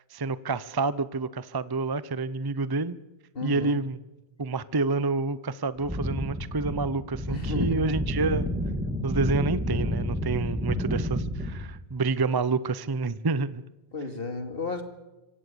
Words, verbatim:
sendo caçado pelo caçador lá, que era inimigo dele. Uhum. E ele o, martelando o caçador, fazendo um monte de coisa maluca, assim, que hoje em dia os desenhos nem tem, né? Não tem muito dessas brigas malucas assim, né? Pois é, eu acho